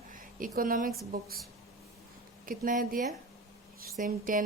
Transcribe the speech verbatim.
economics books कितना है दिया, सेम टेन